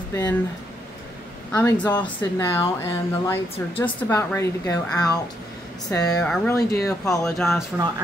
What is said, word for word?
Been, I'm exhausted now, and the lights are just about ready to go out. So I really do apologize for not